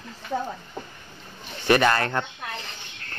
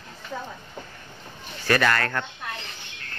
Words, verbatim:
เสียดายครับ